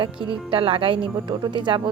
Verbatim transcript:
ক্লিপটা লাগাই নিব। টোটোতে যাব